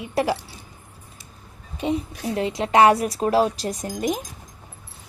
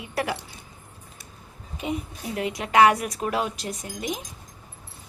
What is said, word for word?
నీట్గా ఓకే. ఇందో ఇట్లా టాజల్స్ కూడా వచ్చేసింది.